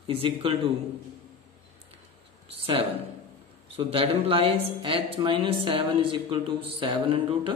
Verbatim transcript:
is equal to seven. So that implies h minus seven is equal to seven into